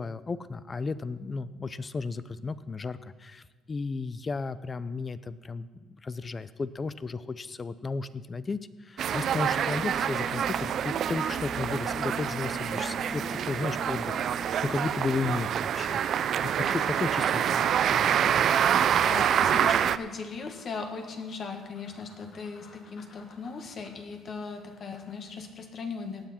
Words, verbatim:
окна, а летом, ну, очень сложно с закрытыми окнами, жарко. И я прям, меня это прям раздражает, вплоть до того, что уже хочется вот наушники надеть, а с наушниками надеть, все закрутить, и только что это будет, готов засыпаешься. Вот такой, знаешь, полбок, что как будто бы его и нет вообще. Такой, такой чувство. Поделился, очень жаль, конечно, что ты с таким столкнулся, и это такая, знаешь, распространенная